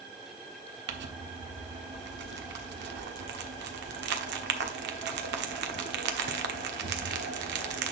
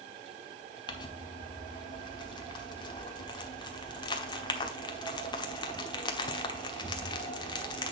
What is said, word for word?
(no speech)